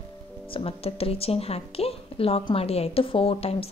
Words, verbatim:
So ಮತ್ತೆ three chain ಹಾಕಿ lock ಮಾಡಿ ಆಯಿತು. Four times